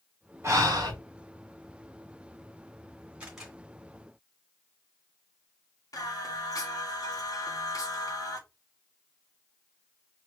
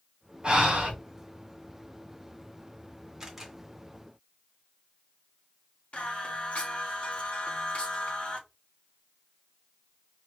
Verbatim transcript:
(no speech)